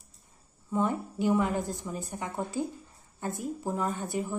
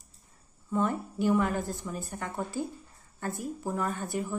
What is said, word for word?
মই নিউমাৰলজিষ্ট মনীষা কাকতি আজি পুনৰ হাজিৰ